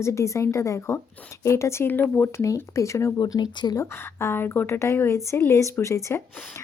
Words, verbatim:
যে ডিজাইনটা দেখো, এটা ছিল বোট নেক, পেছনেও বোট নেক ছিল, আর গোটাটাই হয়েছে লেস বসেছে।